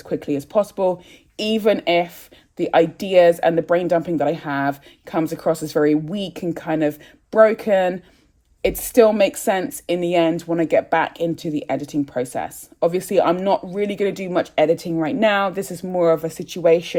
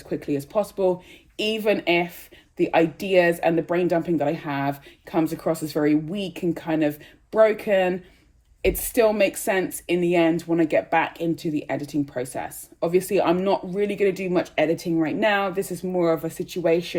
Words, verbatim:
as quickly as possible, even if the ideas and the brain dumping that I have comes across as very weak and kind of broken. It still makes sense in the end when I get back into the editing process. Obviously, I'm not really going to do much editing right now. This is more of a situation